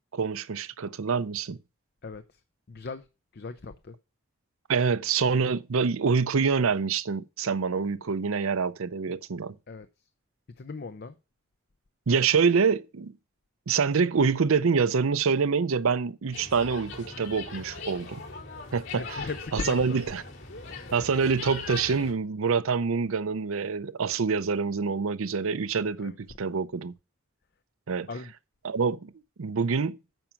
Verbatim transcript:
konuşmuştuk, hatırlar mısın? Evet. Güzel, güzel kitaptı. Evet, sonra ba- uykuyu önermiştin sen bana, uyku yine yeraltı edebiyatından. Evet. Bitirdin mi ondan? Ya şöyle, sen direkt uyku dedin, yazarını söylemeyince ben üç tane uyku kitabı okumuş oldum. Hepsi, hepsi kötü Hasan Ali kitap. Hasan Ali Toktaş'ın, Murat Han Munga'nın ve asıl yazarımızın olmak üzere üç adet Evet. uyku kitabı okudum. Evet. Abi Ama bugün